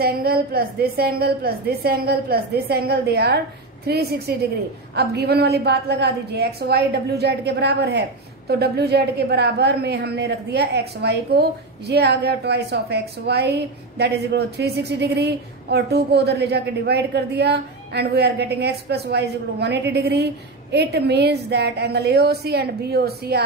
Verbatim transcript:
angle plus this angle plus this angle plus this angle, they are three sixty degree. अब given वाली बात लगा दीजिए, x Y W Z के बराबर है, तो डब्ल्यू जेड के बराबर में हमने रख दिया एक्स वाई को, ये आ गया twice of x Y, that is equal to three sixty degree, और टू को उधर ले जाके डिवाइड कर दिया, and we are getting x plus Y is equal to one eighty degree. It means that angle A O C and B O C